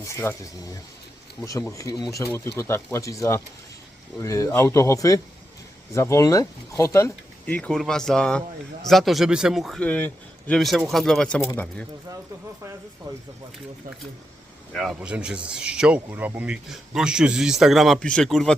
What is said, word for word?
Straty z nim, nie? Muszę mu, muszę mu tylko tak płacić za y, autohofy, za wolne, hotel i kurwa za, za to, żeby se mógł, y, żeby se mógł handlować samochodami, nie? To za autohofa ja ze swoich zapłacił ostatnio. Ja, bo żebym się ściął, kurwa, bo mi gościu z Instagrama pisze, kurwa,